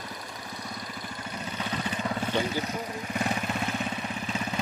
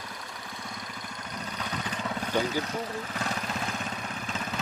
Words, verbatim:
Danke, Vogel.